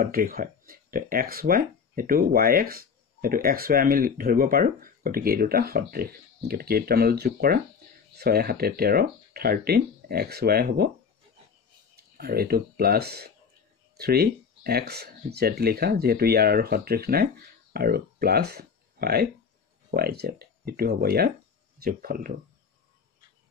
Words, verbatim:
সদৃশ হয় তো xy এটো yx এটো xy আমি ধৰিব পাৰো গতিকে এই দুটা সদৃশ গতিকে এটা আমি যোগ কৰা ছয় সাত তেৰ thirteen xy হ'ব আৰু এটো প্লাস three x z লিখা যেহেতু ইয়াৰ আৰু সদৃশ নাই আৰু প্লাস five yz এটো হ'ব ইয়াৰ যোগফলটো